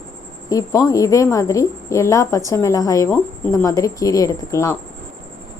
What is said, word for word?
இப்போ இதே மாதிரி எல்லா பச்சை மிளகாயும் இந்த மாதிரி கீறி எடுத்துக்கலாம்.